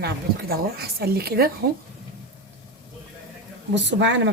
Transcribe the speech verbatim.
انا عملته كده اهو احسن لي كده اهو. بصوا بقى انا